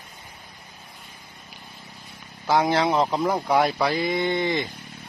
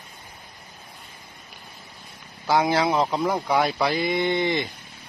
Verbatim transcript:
ต่างยังออกกำลังกายไป